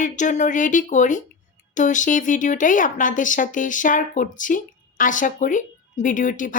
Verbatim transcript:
এর জন্য রেডি করি, তো সেই ভিডিওটাই আপনাদের সাথে শেয়ার করছি। আশা করি ভিডিওটি